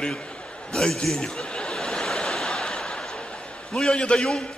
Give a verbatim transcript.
Дай денег. Ну, я не даю.